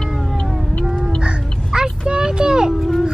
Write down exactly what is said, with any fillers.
I said it.